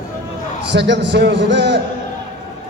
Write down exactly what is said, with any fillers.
Second series of that.